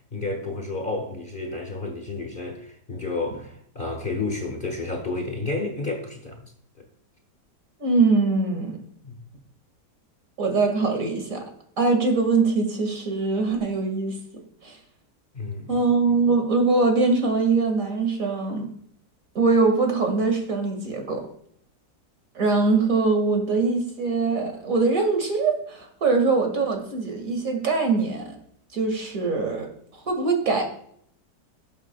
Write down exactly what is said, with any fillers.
应该不会说哦，你是男生或者你是女生，你就呃可以录取我们这个学校多一点，应该应该不是这样子。对，嗯，我再考虑一下。哎，这个问题其实很有意思。嗯嗯，我如果我变成了一个男生，我有不同的生理结构，然后我的一些我的认知，或者说我对我自己的一些概念，就是会不会改